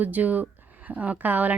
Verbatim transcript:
గుజ్జు కావాలంటే